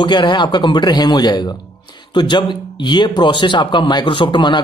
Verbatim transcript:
वो क्या रहा है, आपका कंप्यूटर हैंग हो जाएगा। तो जब ये प्रोसेस आपका माइक्रोसॉफ्ट मना